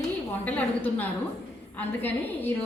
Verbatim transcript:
వంటలు అడుగుతున్నారు, అందుకని ఈరోజు